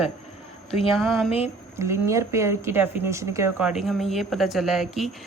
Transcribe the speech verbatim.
है। तो यहाँ हमें लीनियर पेयर की डेफिनेशन के अकॉर्डिंग हमें ये पता चला है कि